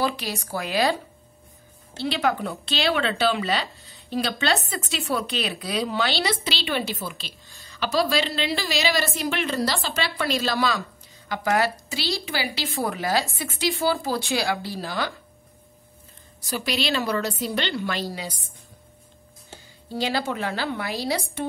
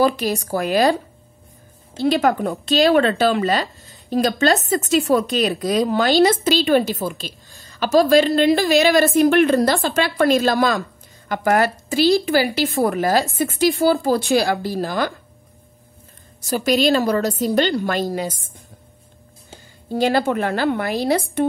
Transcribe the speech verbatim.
four k square. இங்க பார்க்கணும் k ஓட டேர்ம்ல இங்க plus sixty-four k இருக்கு minus three twenty-four k. அப்போ ரெண்டும் வேற வேற சிம்பிள் இருந்தா சப்ட்ராக்ட் பண்ணிரலாமா? அப்ப three twenty-four ல sixty-four போச்சு அப்படினா சோ பெரிய நம்பரோட சிம்பிள் மைனஸ். இங்க என்ன போடலாம்னா minus two